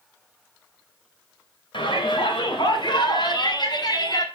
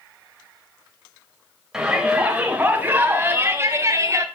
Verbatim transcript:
(no speech)